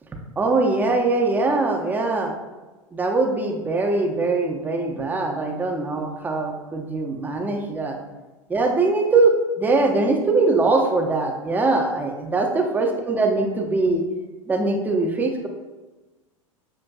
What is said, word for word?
Oh yeah, yeah, yeah, yeah. That would be very, very, very bad. I don't know how could you manage that. Yeah, they need to. Yeah, there needs to be laws for that. Yeah, I, that's the first thing that need to be that need to be fixed.